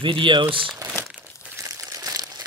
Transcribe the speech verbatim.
videos.